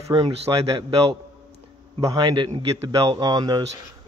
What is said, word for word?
room to slide that belt behind it and get the belt on those